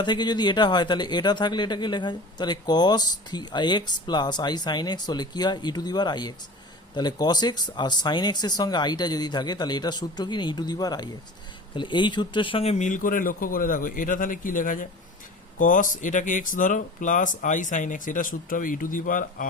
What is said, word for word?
থেকে যদি এটা হয় তাহলে এটা থাকলে এটাকে লেখা যায়, তাহলে cos x plus i sine x হলে কি হয়, ই to the power I x. তাহলে কস এক্স আর সাইন এক্স এর সঙ্গে আইটা যদি থাকে তাহলে এটা সূত্র কি, ই to the power I x. তাহলে এই সূত্রের সঙ্গে মিল করে লক্ষ্য করে দেখো এটা তাহলে কি লেখা যায়, কস এটাকে এক্স ধরো প্লাস আই সাইন এক্স, এটা সূত্র হবে ই টু দি পাওয়ার